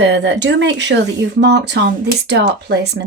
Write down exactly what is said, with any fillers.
Further, do make sure that you've marked on this dart placement